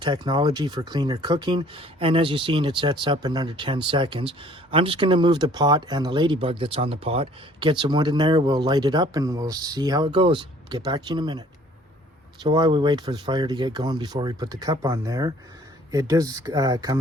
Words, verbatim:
technology for cleaner cooking. And as you've seen, it sets up in under ten seconds. I'm just going to move the pot and the ladybug that's on the pot, get some wood in there, we'll light it up and we'll see how it goes. Get back to you in a minute. So while we wait for the fire to get going before we put the cup on there, it does uh, come